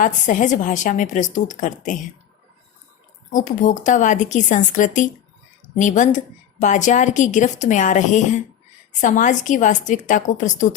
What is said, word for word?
बात सहज भाषा में प्रस्तुत करते हैं। उपभोक्तावाद की संस्कृति, निबंध बाजार की गिरफ्त में आ रहे हैं, समाज की वास्तविकता को प्रस्तुत